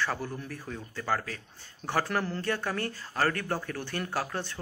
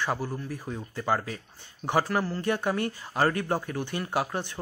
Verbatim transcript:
স্বাবলম্বী হয়ে উঠতে পারবে। ঘটনা মুঙ্গিয়াকামী আরডি ব্লকের অধীন কাকড়াছড়ি